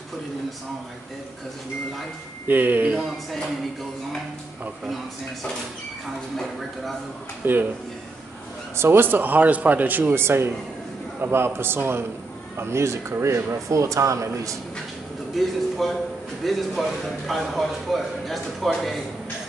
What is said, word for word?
put it in a song like that because it's real life. Yeah. You know what I'm saying? And it goes on. Okay. You know what I'm saying? So I kind of just made a record out of it. Yeah. Yeah. So what's the hardest part that you would say about pursuing a music career, bro? Full time at least. The business part. The business part is probably the hardest part. That's the part that